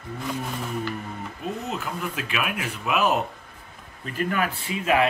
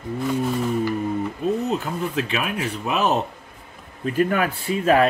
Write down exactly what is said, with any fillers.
Ooh, ooh, it comes with the gun as well. We did not see that.